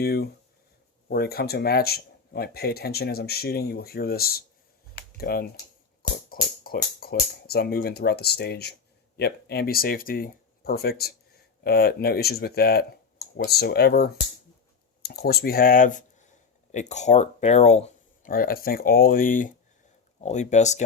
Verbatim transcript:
you were to come to a match, like pay attention as I'm shooting, you will hear this gun click, click, click, click as I'm moving throughout the stage. Yep, ambi safety, perfect. Uh, no issues with that whatsoever. Of course, we have a cart barrel. All right, I think all the all the best